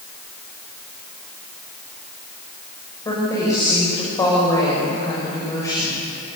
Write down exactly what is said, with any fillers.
Her face seemed to fall away without emotion.